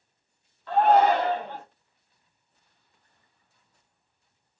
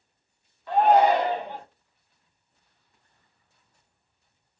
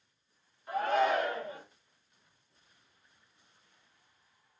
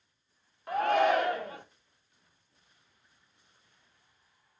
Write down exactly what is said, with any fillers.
(no speech)